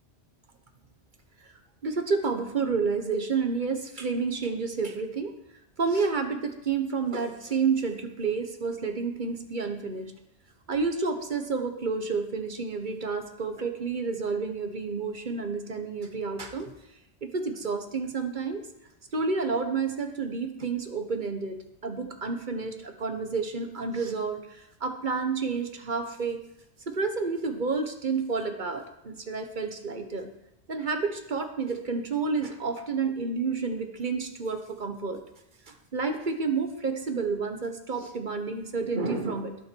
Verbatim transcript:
It is such a powerful realization, and yes, framing changes everything. For me, a habit that came from that same gentle place was letting things be unfinished. I used to obsess over closure, finishing every task perfectly, resolving every emotion, understanding every outcome. It was exhausting sometimes. Slowly allowed myself to leave things open ended. A book unfinished, a conversation unresolved, a plan changed halfway. Surprisingly, the world didn't fall apart. Instead, I felt lighter. That habit taught me that control is often an illusion we clinch to for comfort. Life became more flexible once I stopped demanding certainty from it.